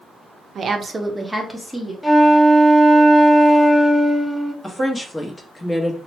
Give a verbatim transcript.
I absolutely had to see you. A French fleet, commanded